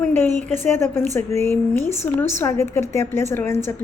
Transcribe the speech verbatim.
मंडळी, कसे आहात आपण सगळे? मी सुलू स्वागत करते आपल्या सर्वांचं